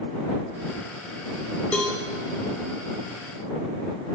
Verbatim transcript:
(no speech)